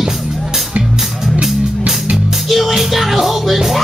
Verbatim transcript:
You ain't got a hope in hell.